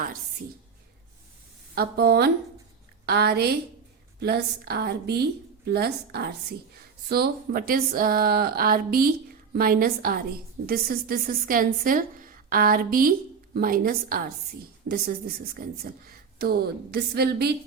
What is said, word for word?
R C upon R A plus R B plus R C. So what is uh, R B minus R A? This is this is cancel. R B minus R C. This is this is cancel. So this will be